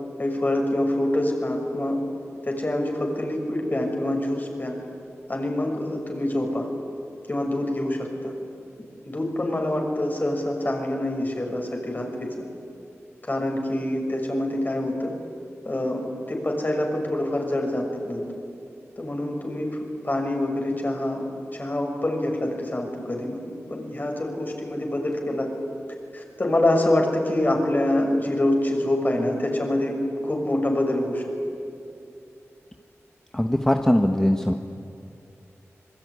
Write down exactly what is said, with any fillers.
काही फळं किंवा फ्रुटच खा किंवा त्याच्याऐवजी फक्त लिक्विड प्या किंवा ज्यूस प्या आणि मग तुम्ही झोपा किंवा दूध घेऊ शकता. दूध पण मला वाटतं सहसा चांगलं नाही आहे शरीरासाठी रात्रीचं, कारण की त्याच्यामध्ये काय होतं, ते पचायला पण थोडंफार जड जातं दूध. तर म्हणून तुम्ही पाणी वगैरे चहा चहा पण घेतला तरी चालतो कधी, पण ह्या जर गोष्टीमध्ये बदल केला तर मला असं वाटतं की आपल्या जी रोजची झोप आहे ना त्याच्यामध्ये खूप मोठा बदल होऊ शकतो. अगदी फार छान पद्धतीने सांग